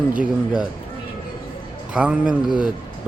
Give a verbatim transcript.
지금 저 광명 그